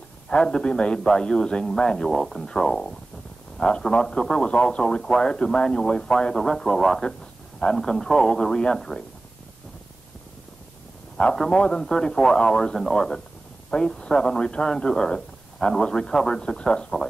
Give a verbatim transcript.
had to be made by using manual control. Astronaut Cooper was also required to manually fire the retro rockets and control the re-entry. After more than thirty-four hours in orbit, Faith seven returned to Earth and was recovered successfully.